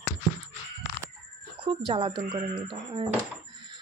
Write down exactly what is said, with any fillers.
খুব জ্বালাতন করে মেয়েটা। আর